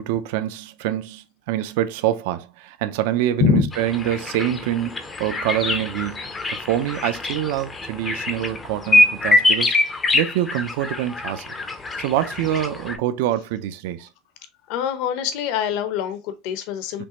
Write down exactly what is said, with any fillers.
YouTube trends trends I mean spread so fast, and suddenly everyone is wearing the same print or color in a week. But for me, I still love traditional cotton kurtas because they feel comfortable and classy. So what's your go-to outfit these days? Uh, honestly, I love long kurtis for the simple